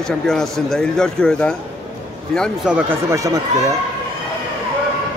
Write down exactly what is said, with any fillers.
Şampiyonası'nda elli dört kiloda final müsabakası başlamak üzere.